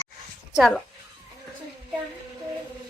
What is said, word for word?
ચાલો